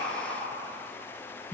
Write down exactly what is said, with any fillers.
(no speech)